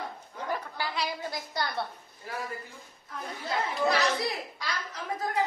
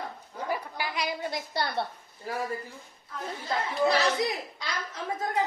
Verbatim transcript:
खट्टा खाए बेस्ट हम